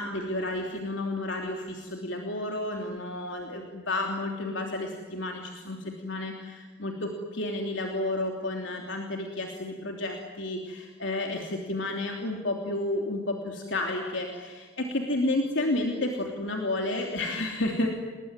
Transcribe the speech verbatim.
degli orari, non ho un orario fisso di lavoro, non ho, va molto in base alle settimane, ci sono settimane molto piene di lavoro con tante richieste di progetti eh, e settimane un po' più, un po' più scariche, e che tendenzialmente, fortuna vuole,